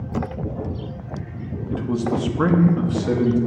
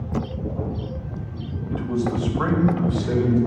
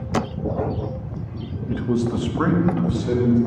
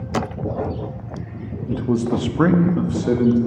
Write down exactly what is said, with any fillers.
It was the spring of seventeen